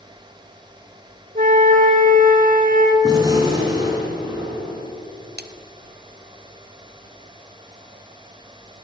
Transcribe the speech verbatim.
(no speech)